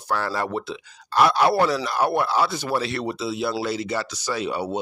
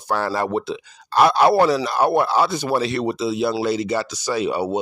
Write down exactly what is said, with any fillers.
find out what the I, I want to I want I just want to hear what the young lady got to say or what